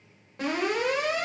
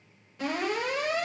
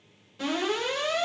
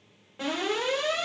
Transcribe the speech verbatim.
(no speech)